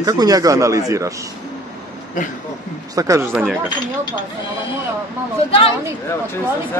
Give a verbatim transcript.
Kako njega analiziraš? Šta kažeš za njega? Ovako mi je opasan, ali mora malo otkloniti.